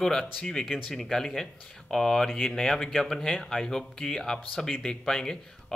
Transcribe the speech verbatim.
और अच्छी वैकेंसी निकाली है और ये नया विज्ञापन है। आई होप कि आप सभी देख पाएंगे।